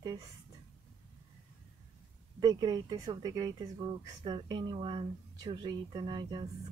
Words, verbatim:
greatest the greatest of the greatest books that anyone should read, and I just